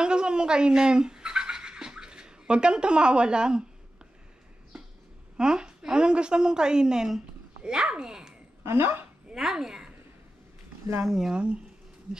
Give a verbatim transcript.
Ang gusto mong kainin? Huwag kang tumawa lang. Ha? Huh? Anong gusto mong kainin? Ramen. Ano? Ramen. Ramen.